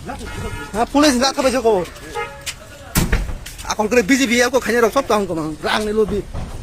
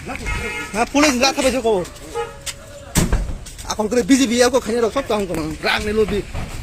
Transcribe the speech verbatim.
Ha police nggak sampai Jokowi. Aku kira B J P aku hanya rosok tahu kemana. Rang ni lobi.